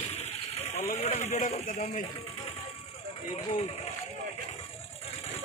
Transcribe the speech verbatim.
video करते